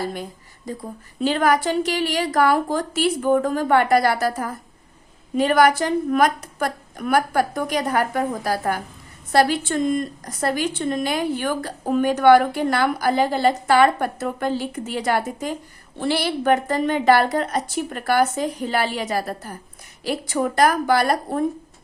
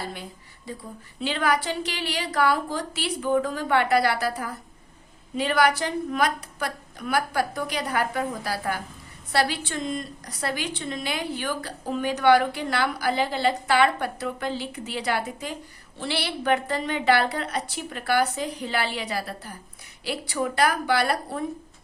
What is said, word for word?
में देखो, निर्वाचन के लिए गांव को तीस बोर्डों में बांटा जाता था। निर्वाचन मत पत, मत पत्रों के आधार पर होता था। सभी चुन सभी चुनने योग्य उम्मीदवारों के नाम अलग अलग ताड़ पत्रों पर लिख दिए जाते थे। उन्हें एक बर्तन में डालकर अच्छी प्रकार से हिला लिया जाता था। एक छोटा बालक उन